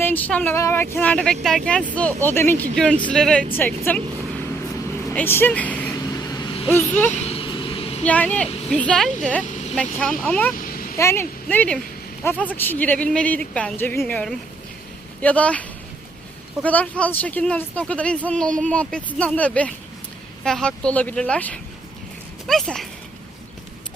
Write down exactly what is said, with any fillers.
Eniştemle beraber kenarda beklerken size o, o deminki görüntüleri çektim. Eşin özü yani güzeldi mekan ama yani ne bileyim daha fazla kişi girebilmeliydik bence, bilmiyorum. Ya da o kadar fazla şekilin arasında o kadar insanın olma muhabbetinden de bir yani haklı olabilirler. Neyse.